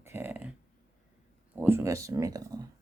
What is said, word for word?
이렇게 부어주겠습니다.